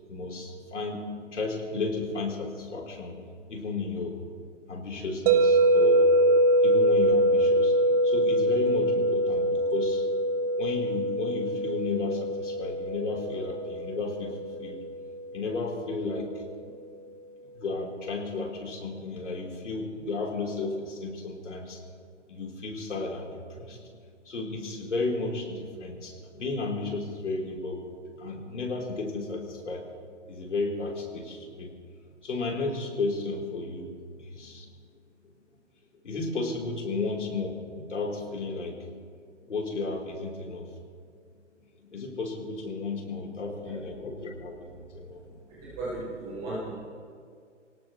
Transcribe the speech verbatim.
You must find try to learn to find satisfaction even in your ambitiousness or even when you're ambitious. So it's very much important because when you when you feel never satisfied, you never feel happy, you never feel fulfilled, you never feel like you are trying to achieve something, like you feel you have no self-esteem sometimes, you feel sad and depressed. So it's very much different. Being ambitious is very good, but and never getting satisfied is a very bad stage to be. So my next question for you is is it possible to want more without feeling like what you have isn't enough? Is it possible to want more without feeling like what you have isn't enough? Everybody will want